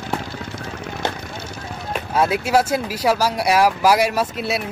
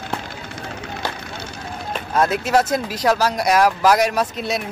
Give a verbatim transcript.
দেখতে পাচ্ছেন বিশাল বাগায়ের মাছ কিনলেন।